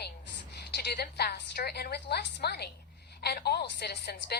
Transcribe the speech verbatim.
things, to do them faster and with less money, and all citizens benefit.